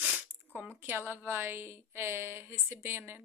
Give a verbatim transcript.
como que ela vai é, receber, né,